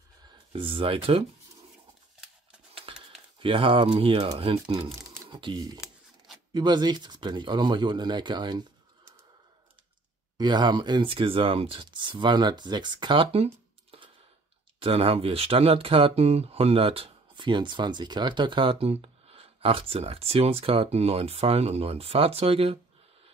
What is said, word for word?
Seite. Wir haben hier hinten die Übersicht, das blende ich auch nochmal hier unten in der Ecke ein. Wir haben insgesamt zweihundertsechs Karten. Dann haben wir Standardkarten, hundertvierundzwanzig Charakterkarten, achtzehn Aktionskarten, neun Fallen und neun Fahrzeuge.